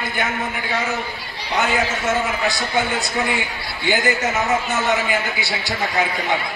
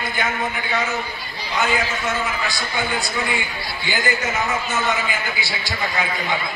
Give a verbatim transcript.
జగన్మోహన్ రెడ్డి గారు పాదయాత్ర ద్వారా మన కష్టపడి తెలుసుకొని ఏదైతే నవరత్నాల ద్వారా మీ అందరికీ సంక్షేమ కార్యక్రమాలు